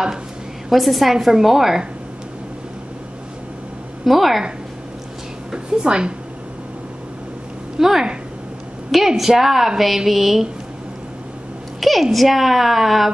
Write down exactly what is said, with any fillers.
What's the sign for more? More. This one. More. Good job, baby. Good job.